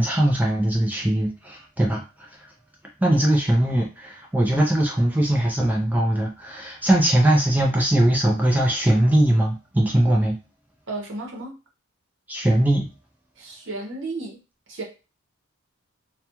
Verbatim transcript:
畅甩的这个区域，对吧？那你这个旋律，我觉得这个重复性还是蛮高的。像前段时间不是有一首歌叫《旋律》吗？你听过没？呃，什么什么？旋律。旋律，旋。